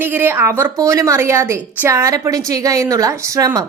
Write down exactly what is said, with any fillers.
സൈനികരെ അവർ പോലും അറിയാതെ ചാരപ്പണി ചെയ്യുക എന്നുള്ള ശ്രമം